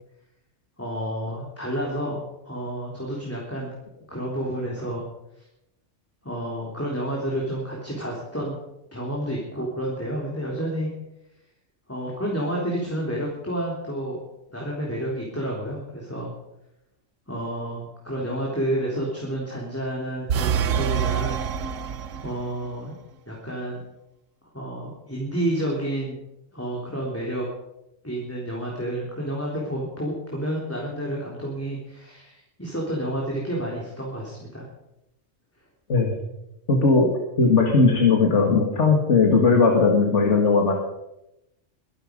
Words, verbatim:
어, 달라서, 어, 저도 좀 약간 그런 부분에서, 어, 그런 영화들을 좀 같이 봤던 경험도 있고 그런데요. 근데 여전히, 어, 그런 영화들이 주는 매력 또한 또 나름의 매력이 있더라고요. 그래서, 어, 그런 영화들에서 주는 잔잔한 그런 감동이나, 어, 약간, 어, 인디적인, 어, 그런 매력이 있는 영화들, 그런 영화들 보, 보, 보면 나름대로 감동이 있었던 영화들이 꽤 많이 있었던 것 같습니다. 네. 저도 그 말씀 주신 거 보니까 뭐 프랑스의 노벨바드라든지 뭐 이런 영화